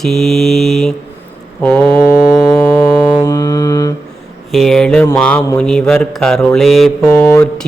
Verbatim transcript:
ஓம் ஏழு மாமுனிவர் கருளே போற்றி.